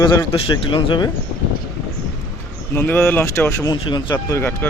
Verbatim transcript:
বাজারের উদ্দেশ্যে একটি লঞ্চ যাবে। নন্দীবাজার লঞ্চটি অবশ্য মুন্সিগঞ্জ চাঁদপুর ঘাটকা